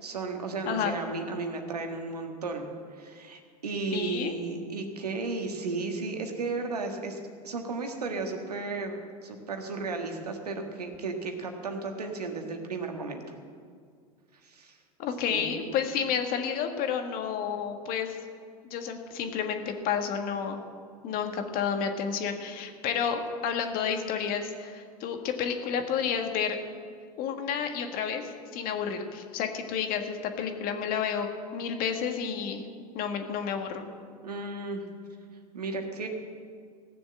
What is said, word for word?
Son, o sea, no sé, a Ajá. mí, a mí me atraen un montón. ¿Sí? Y, y qué, y sí, sí, es que de verdad es, es- son como historias súper, súper surrealistas, pero que, que, que captan tu atención desde el primer momento. Ok, Sí. pues sí me han salido, pero no, pues yo sim- simplemente paso, no, no han captado mi atención. Pero hablando de historias, ¿tú qué película podrías ver una y otra vez sin aburrirte? O sea, que tú digas, esta película me la veo mil veces y no me, no me aburro. Mm, mira que